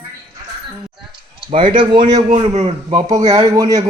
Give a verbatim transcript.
బయటకు పోనీయకు, పప్పకు యాడికి పోనీయకు.